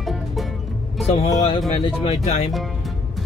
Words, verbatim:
Somehow I have managed my time